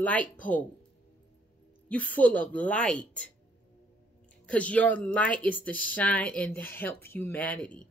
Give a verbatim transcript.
light pole. You're full of light. Because your light is to shine and to help humanity.